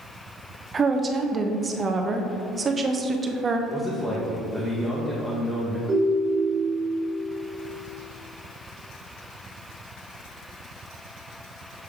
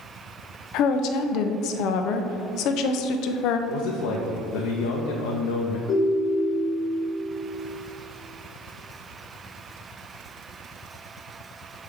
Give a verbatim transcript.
Her attendants, however, suggested to her, was it likely that a young and unknown man